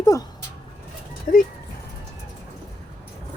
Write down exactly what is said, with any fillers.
Ito. Dali.